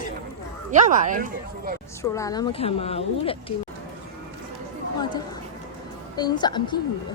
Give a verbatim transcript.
ရောက်ပါတယ်ဆိုလာလည်းမခံပါဘူးတဲ့ဒီဟောတဲ့အင်းစအပြည့်ဘူးလေ